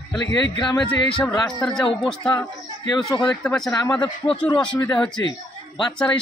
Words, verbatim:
তাহলে এই গ্রামে যে এইসব রাস্তার যে অবস্থা কেউ চোখে দেখতে পাচ্ছে না, আমাদের প্রচুর অসুবিধা হচ্ছে। বাচ্চারা